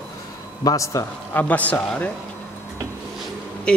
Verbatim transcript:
basta abbassare